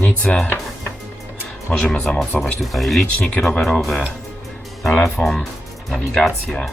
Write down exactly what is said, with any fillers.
Możemy zamocować tutaj licznik rowerowy, telefon, nawigację.